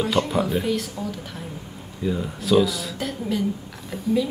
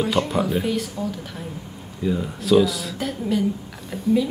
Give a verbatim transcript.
the top part. Yeah. Face all the time. Yeah. So yeah, that meant maybe